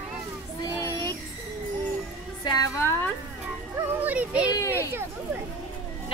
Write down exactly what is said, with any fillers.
six, seven, eight.